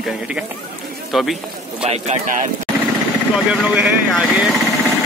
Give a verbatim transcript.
करेंगे, ठीक है। तो अभी तो बाइक का टायर तो अभी हम लोग है आगे